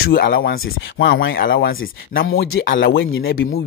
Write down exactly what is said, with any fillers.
two allowances, one one allowances. Na moje alawe nyina bi mu